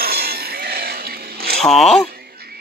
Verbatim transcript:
Huh?